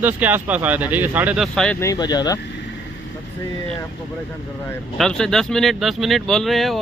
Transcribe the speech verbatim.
दस के आसपास आए थे, ठीक है, साढ़े दस शायद नहीं बजा था, तब से ये हमको परेशान कर रहा है, तब से दस मिनट दस मिनट बोल रहे हैं।